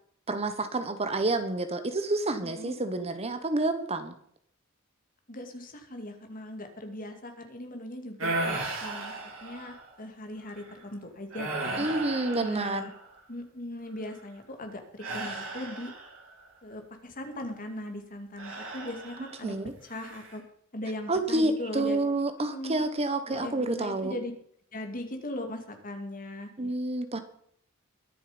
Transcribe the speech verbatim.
per masakan opor ayam gitu, itu susah nggak sih Oh. sebenarnya apa gampang? Nggak susah kali ya karena nggak terbiasa kan ini menunya juga, eee, masaknya, eee, hari-hari tertentu aja kan. Mhm, Nah benar. mhm, biasanya tuh agak triknya itu di, eee, pakai santan kan. Nah di santannya itu biasanya kan ada yang Oke. pecah atau ada yang Oh pecah gitu loh gitu, jadi oke mhm, oke oke, kalau aku baru dipaksa itu tahu. jadi jadi gitu loh masakannya, Mmm, gitu. pa